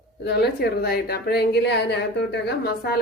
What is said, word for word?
ഇതുപോലെ ചെറുതായിട്ട്. അപ്പോഴെങ്കിലും അതിനകത്തോട്ടൊക്കെ മസാല